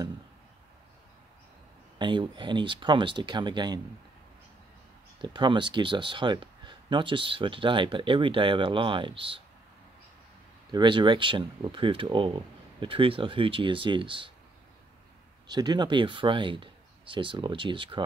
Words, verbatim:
and he, and he's promised to come again. The promise gives us hope, not just for today, but every day of our lives. The resurrection will prove to all the truth of who Jesus is. So do not be afraid, says the Lord Jesus Christ.